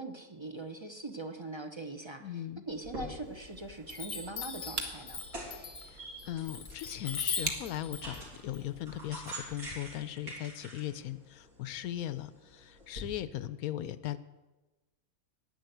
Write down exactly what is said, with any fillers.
问题，有一些细节我想了解一下。嗯，那你现在是不是就是全职妈妈的状态呢？嗯，之前是，后来我找有一份特别好的工作，但是也在几个月前我失业了，失业可能给我也带